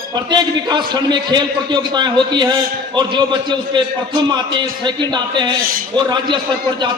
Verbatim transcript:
प्रत्येक विकास खंड में खेल प्रतियोगिताएं होती है और जो बच्चे उस पर प्रथम आते हैं, सेकंड आते हैं, वो राज्य स्तर पर जाते